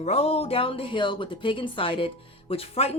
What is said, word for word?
rolled down the hill with the pig inside it, which frightened